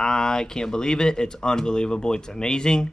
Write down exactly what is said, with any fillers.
I can't believe it. It's unbelievable. It's amazing.